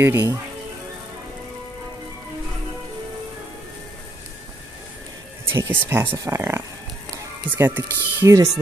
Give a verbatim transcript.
Beauty. Take his pacifier out. He's got the cutest